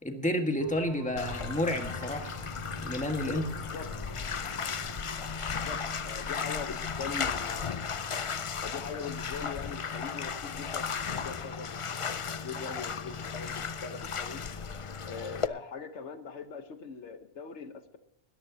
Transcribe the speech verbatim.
الديربي الايطالي بيبقى مرعب بصراحه، ميلان والانتر. دي حاجه بالنسبه لي دي حاجه بالنسبه لي يعني بتخليني مبسوط جدا. حاجه كمان بحب اشوف الدوري الاسباني